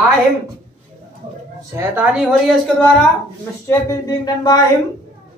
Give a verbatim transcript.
Him शैतानी हो रही है इसके द्वारा, mistake is being done by him.